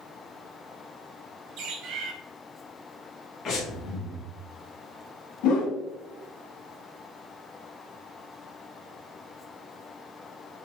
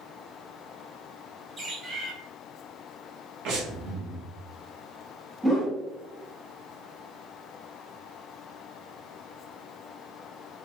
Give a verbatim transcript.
(no speech)